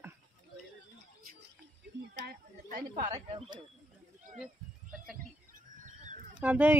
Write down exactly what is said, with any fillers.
അതെ